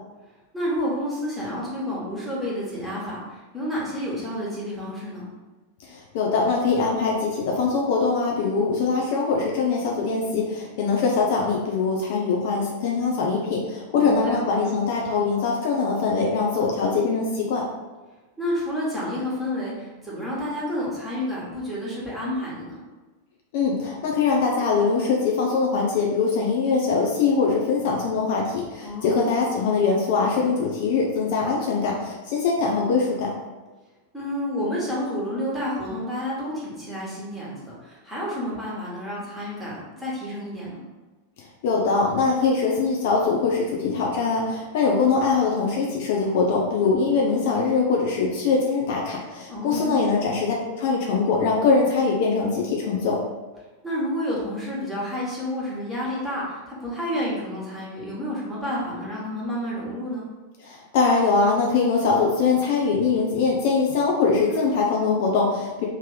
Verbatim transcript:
那如果公司想要推广无设备的减压法，有哪些有效的激励方式呢？有的，那可以安排集体的放松活动啊，比如午休拉伸或者是正念小组练习，也能设小奖励，比如参与换健康小礼品，或者呢让管理层带头营造正向的氛围，让自我调节变成习惯。那除了奖励和氛围，怎么让大家更有参与感，不觉得是被安排的呢？嗯，那可以让大家轮流设计放松的环节，比如选音乐、小游戏，或者是分享轻松话题，结合大家喜欢的元素啊，设定主题日，增加安全感、新鲜感和归属感。嗯，我们小组轮流带活动，大家都挺期待新点子的。还有什么办法能让参与感再提升一点呢？有的，那可以设兴趣小组或是主题挑战啊，让有共同爱好的同事一起设计活动，比如音乐冥想日或者是趣味今日打卡。公司呢哦，也能展示大创意成果，让个人参与变成集体成就。那如果有同事比较害羞或者是压力大，他不太愿意主动参与，有没有什么办法能让他们慢慢融入呢？当然有啊，那可以用小组自愿参与、匿名建建议箱或者是竞拍放松活动，比